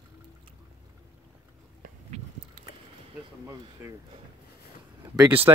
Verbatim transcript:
This one moves here. Biggest thing